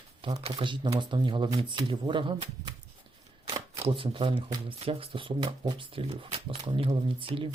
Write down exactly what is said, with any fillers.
Так, покажіть нам основні головні цілі ворога по центральних областях стосовно обстрілів. Основні головні цілі.